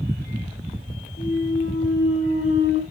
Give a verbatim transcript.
(no speech)